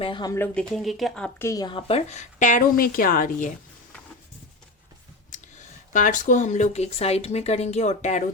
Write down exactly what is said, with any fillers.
में हम लोग देखेंगे कि आपके यहाँ पर टैरो में क्या आ रही है। कार्ड्स को हम लोग एक साइड में करेंगे और टैरो